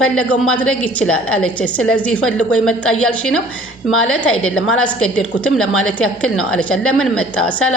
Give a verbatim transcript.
ፈለገው ማድረግ ይችላል አለች። ስለዚህ ፈልጎ ይመጣ እያልሽ ነው ማለት አይደለም፣ አላስገደድኩትም ለማለት ያክል ነው አለች። ለምን መጣ?